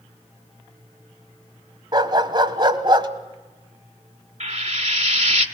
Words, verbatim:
(no speech)